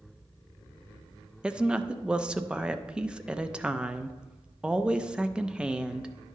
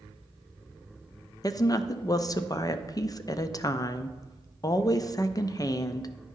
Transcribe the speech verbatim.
His method was to buy a piece at a time, always second-hand,